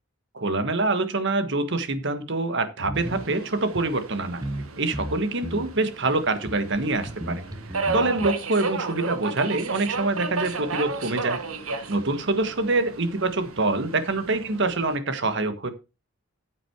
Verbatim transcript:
খোলামেলা আলোচনা, যৌথ সিদ্ধান্ত আর ধাপে ধাপে ছোট পরিবর্তন আনা, এই সকলই কিন্তু বেশ ভালো কার্যকারিতা নিয়ে আসতে পারে। দলের Pero লক্ষ্য এবং existen suবিধা বোঝালে অনেক organizaciones সময় দেখা যায় প্রতিরোধ multinacionales কমে o যায়। guerrillas. নতুন সদস্যদের ইতিবাচক দল দেখানোটাই কিন্তু আসলে অনেকটা সহায়ক হয়।